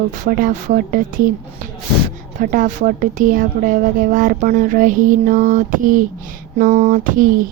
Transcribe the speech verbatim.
ફટાફટથી ફટાફટથી આપણે હવે કંઈ વાર પણ રહી નથી નથી